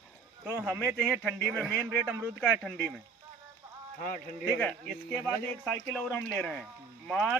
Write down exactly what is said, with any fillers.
तो हमें चाहिए ठंडी में, मेन रेट अमरूद का है ठंडी में। हाँ ठंडी, ठीक है। इसके बाद एक साइकिल और हम ले रहे हैं, मार्च